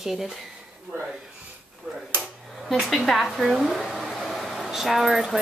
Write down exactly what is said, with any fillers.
Right, right. Nice big bathroom, shower, toilet.